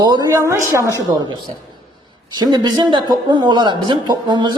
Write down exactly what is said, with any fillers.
Doğru yanlış, yanlışı doğru göster. Şimdi bizim de toplum olarak, bizim toplumumuzun